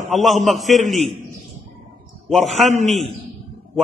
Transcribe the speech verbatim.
اللهم اغفر لي وارحمني